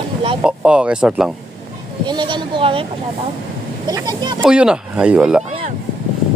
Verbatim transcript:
Vlog? Oo, oh, okay, start lang. Yung nag-ano po kami, patataw. Baliktad niya. Oh, yun na. Ay, wala. Ayan.